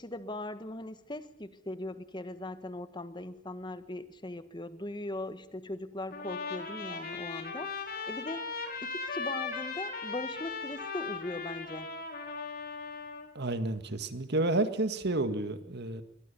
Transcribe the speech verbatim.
de bağırdım, hani ses yükseliyor bir kere zaten ortamda, insanlar bir şey yapıyor, duyuyor, işte çocuklar korkuyor değil mi yani o anda. E bir de iki kişi bağırdığında barışma süresi de uzuyor bence. Aynen, kesinlikle ve herkes şey oluyor.